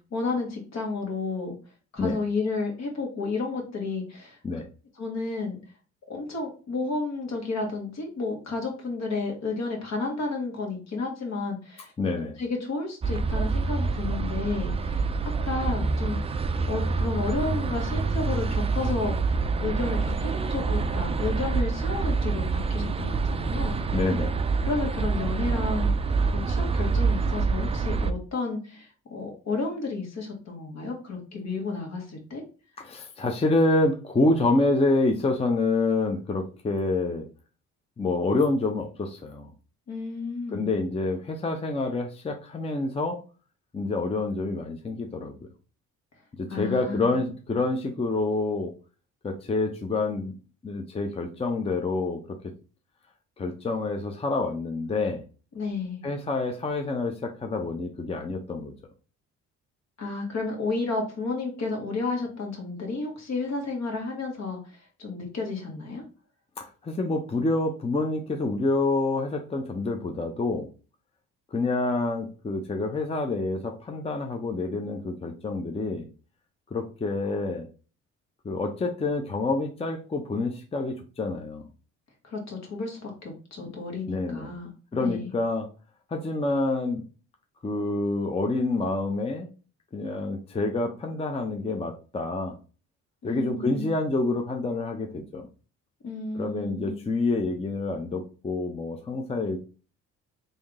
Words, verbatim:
원하는 직장으로 네. 가서 일을 해 보고 이런 것들이 네. 저는 엄청 모험적이라든지 뭐 가족분들의 의견에 반한다는 건 있긴 하지만 또 네네. 되게 좋을 수도 있다는 생각이 드는데 아까 좀 어 그런 어려움과 시행착오를 겪어서 의견을 바꾸는 쪽으로 아 의견을 수용하는 쪽으로 바뀌셨다고 했잖아요. 네네. 그러면 그런 연애랑 뭐 취업 결정에 있어서 혹시 뭐 어떤 어 어려움들이 있으셨던 건가요? 그렇게 밀고 나갔을 때? 사실은 고 점에 있어서는 그렇게 뭐 어려운 점은 없었어요. 음. 근데 인제 회사 생활을 시작하면서 인제 어려운 점이 많이 생기더라고요. 이제 제가 아. 그런 그런 식으로 그러니까 제 주관을 제 결정대로 그렇게 결정해서 살아왔는데 네. 회사에 사회생활을 시작하다 보니 그게 아니었던 거죠. 아 그러면 오히려 부모님께서 우려하셨던 점들이 혹시 회사 생활을 하면서 좀 느껴지셨나요? 사실 뭐 부려 부모님께서 우려하셨던 점들보다도 그냥 그 제가 회사 내에서 판단하고 내리는 그 결정들이 그렇게 그 어쨌든 경험이 짧고 보는 시각이 좁잖아요. 그렇죠. 좁을 수밖에 없죠. 또 네네. 어리니까. 네. 그러니까 하지만 그 어린 마음에 그냥 '제가 판단하는 게 맞다.' 되게 좀 음. 근시안적으로 판단을 하게 되죠. 그러면 음. 인제 주위의 얘기를 안 듣고 뭐 상사의